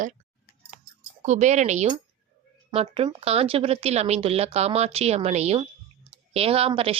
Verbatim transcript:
குபேரனையும் மற்றும் காஞ்சிபுரத்தில் அமைந்துள்ள காமாட்சி அம்மனையும் ஏகாம்பர